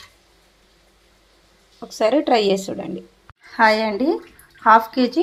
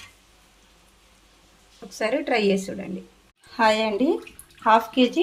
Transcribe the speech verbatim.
ఒకసారి ట్రై చేసి చూడండి. హాయ్ అండి, హాఫ్ కేజీ